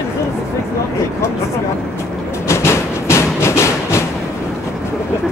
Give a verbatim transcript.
Okay, komm, das ist